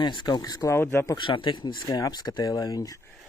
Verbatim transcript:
Es kaut kas klaudz apakšā tehniskajā apskatē, lai viņš